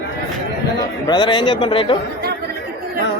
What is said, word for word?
Brother ఏం చెప్పండి rate?